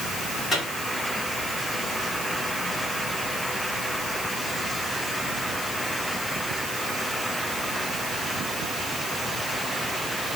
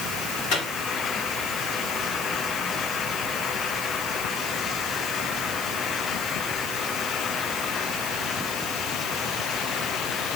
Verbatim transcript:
(no speech)